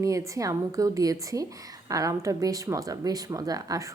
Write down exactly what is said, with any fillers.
নিয়েছি, আম্মুকেও দিয়েছি। আর আমটা বেশ মজা, বেশ মজা। আর